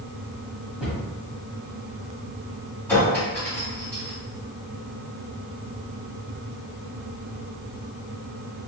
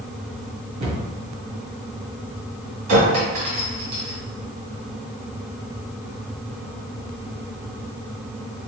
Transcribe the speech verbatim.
(no speech)